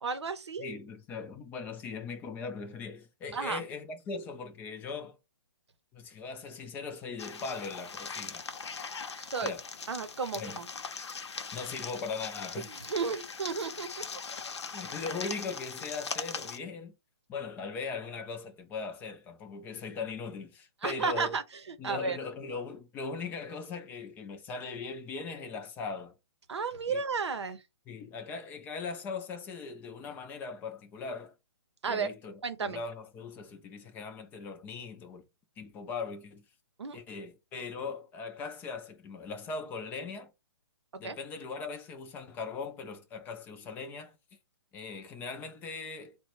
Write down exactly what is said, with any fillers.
o algo así. Sí, o sea, bueno, sí, es mi comida preferida. Eh, eh, Ajá. Es gracioso porque yo, pues, si voy a ser sincero, soy de palo en la cocina. O Soy. sea, Ajá, ¿cómo, bueno, cómo? no sirvo para nada. Lo único que sé hacer bien, bueno, tal vez alguna cosa te pueda hacer, tampoco que soy tan inútil, pero A lo, ver. lo, lo, lo única cosa que, que me sale bien, bien es el asado. Ah, Y, mira. y acá, acá el asado se hace de, de una manera particular, A que he ver, visto en otros cuéntame. lados no se usa, se utiliza generalmente el hornito o el tipo barbecue, Ujú, eh, pero acá se hace primero el asado con leña, ok. depende del lugar, a veces usan carbón, pero acá se usa leña. Eh, generalmente